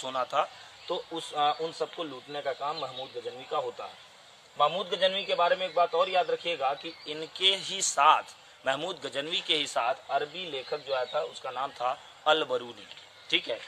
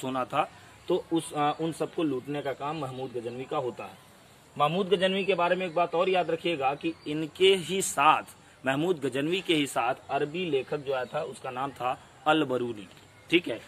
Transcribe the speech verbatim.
होना था, तो उस आ, उन सबको लूटने का काम महमूद गजनवी का होता है। महमूद गजनवी के बारे में एक बात और याद रखिएगा कि इनके ही साथ, महमूद गजनवी के ही साथ अरबी लेखक जो आया था उसका नाम था अल बरूनी। ठीक है,